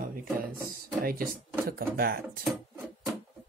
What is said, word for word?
because I just took a bath.